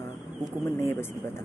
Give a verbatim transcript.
hukuman na iya ba si bata